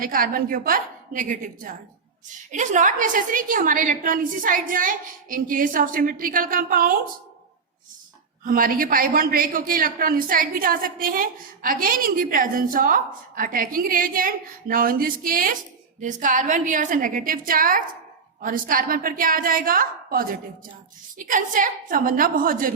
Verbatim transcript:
है कार्बन के ऊपर negative charge. It is not necessary कि हमारे इलेक्ट्रॉन इसी साइड जाए। In case of symmetrical compounds हमारे ये पाई बॉन्ड ब्रेक होके इलेक्ट्रॉन इस साइड भी जा सकते हैं, again in the presence of attacking reagent. Now in this case this carbon bears a negative charge और इस कार्बन पर क्या आ जाएगा, पॉजिटिव चार्ज। ये कंसेप्ट समझना बहुत जरूरी